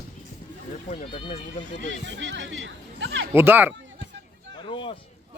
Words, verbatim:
Я понял, так ми ж будемо туди. Удар! Хорош!